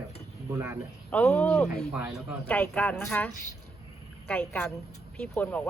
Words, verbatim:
โบราณเนี่ยไก่ควายแล้วก็ไก่กันนะคะไก่กันพี่พลบอกว่า